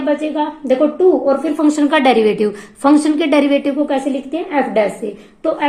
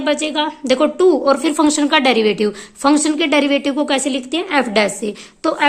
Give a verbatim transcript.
बचेगा, देखो टू और फिर फंक्शन का डेरिवेटिव, फंक्शन के डेरिवेटिव को कैसे लिखते हैं, एफ डैश से, तो